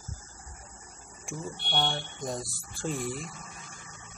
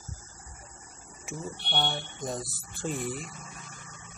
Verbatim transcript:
two r plus three